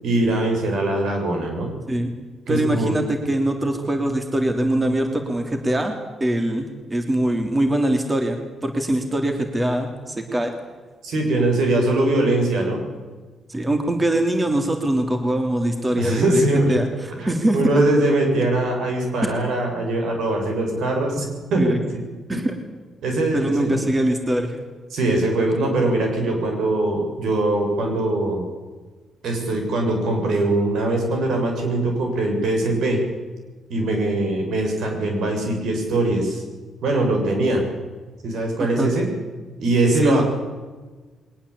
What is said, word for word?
y ir a vencer a la dragona, ¿no? Sí. Que Pero imagínate supongo, que en otros juegos de historia de mundo abierto, como en G T A, el, es muy, muy buena la historia, porque sin historia G T A se cae. sí, tiene, sería solo violencia, ¿no? Sí, aun- aunque de niños nosotros nunca jugábamos la historia de, de Sí, G T A. uno se se metía a, a disparar, a, a lle- a robarse los carros. Sí. Ese, Pero nunca ese, sigue la historia. sí, ese juego. No, pero mira que yo cuando, yo cuando estoy, cuando compré una vez cuando era más chinito, compré el P S P y me, me descargué el Vice City Stories. Bueno, lo tenía. ¿Sí sabes cuál es Ajá. ese? Y ese lo, Sí,